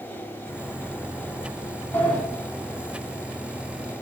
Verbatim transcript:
(no speech)